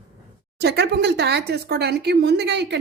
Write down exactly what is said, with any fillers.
చక్కెర పొంగల్ తయారు చేసుకోవడానికి ముందుగా ఇక్కడ